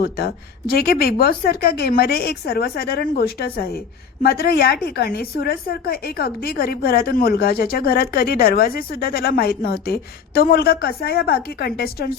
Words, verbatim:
होतं, जे की बिग बॉस सारख्या गेममध्ये एक सर्वसाधारण गोष्टच आहे. मात्र या ठिकाणी सूरज सारखा एक अगदी गरीब घरातून मुलगा, ज्याच्या घरात कधी दरवाजे सुद्धा त्याला माहीत नव्हते, तो मुलगा कसा या बाकी कंटेस्टंट